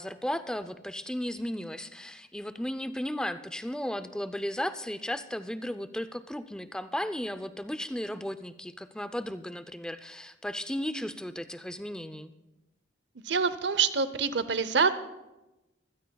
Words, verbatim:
зарплата вот почти не изменилась. И вот мы не понимаем, почему от глобализации часто выигрывают только крупные компании, а вот обычные работники, как моя подруга, например, почти не чувствуют этих изменений. Дело в том, что при глобализации